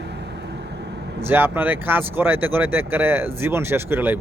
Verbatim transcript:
যে আপনারে কাজ করাইতে করাইতে একবারে জীবন শেষ করে লাইব।